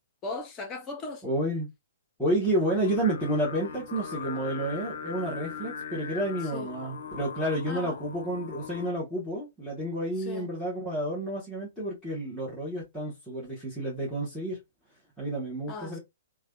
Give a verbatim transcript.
¿Vos sacás fotos? Uy. Oye, qué buena, yo también tengo una Pentax, no sé qué modelo es, es una Reflex, pero que era de mi Sí. mamá. Pero claro, yo no la Ah, ocupo con, o sea, yo no la ocupo, la tengo ahí en sí. verdad como de adorno básicamente porque los rollos están súper difíciles de conseguir. A mí también me gusta Ah, hacer.